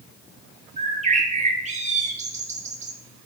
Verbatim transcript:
(no speech)